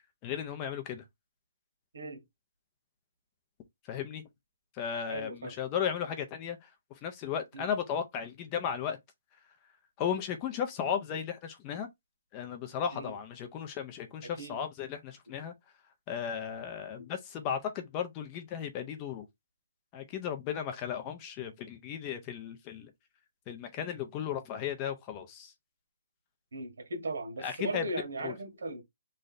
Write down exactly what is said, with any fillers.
غير ان هم يعملوا كده. فاهمني؟ فمش هيقدروا يعملوا حاجه تانية. وفي نفس الوقت انا بتوقع الجيل ده مع الوقت هو مش هيكون شاف صعاب زي اللي احنا شفناها. انا بصراحه طبعا مش هيكونوا شا... مش هيكون شاف صعاب زي اللي احنا شفناها. آه بس بعتقد برضو الجيل ده هيبقى ليه دوره. اكيد ربنا ما خلقهمش في الجيل في ال... في ال... في المكان اللي كله رفاهيه ده وخلاص. اكيد طبعا. بس اكيد هيبقى يعني عارف انت